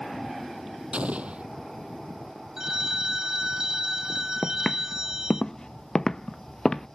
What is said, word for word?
(no speech)